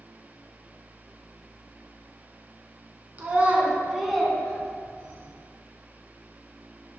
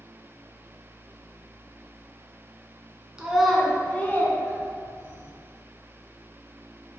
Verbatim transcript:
I want pink.